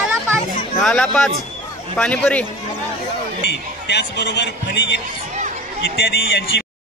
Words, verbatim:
दहाला पाच पाणीपुरी, त्याचबरोबर फणी इत्यादी यांची